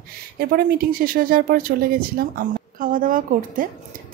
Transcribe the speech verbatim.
এরপরে মিটিং শেষ হয়ে যাওয়ার পর চলে গেছিলাম আমরা খাওয়া দাওয়া করতে।